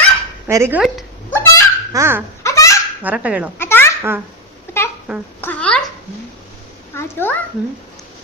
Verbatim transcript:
Very good. ಹಾ ಮರಾಠ ಹೇಳೋ. ಹಾ ಹಾ